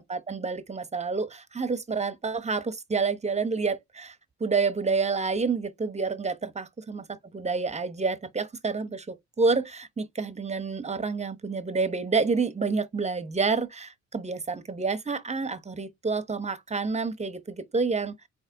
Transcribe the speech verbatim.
kesempatan balik ke masa lalu, harus merantau, harus jalan-jalan lihat budaya-budaya lain gitu, biar nggak terpaku sama satu budaya aja. Tapi aku sekarang bersyukur nikah dengan orang yang punya budaya beda, jadi banyak belajar kebiasaan-kebiasaan, atau ritual, atau makanan kayak gitu-gitu yang